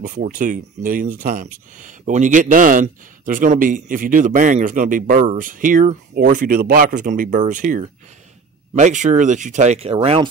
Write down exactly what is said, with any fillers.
before too, millions of times. But when you get done, there's going to be, if you do the bearing, there's going to be burrs here, or if you do the block, there's going to be burrs here. Make sure that you take a round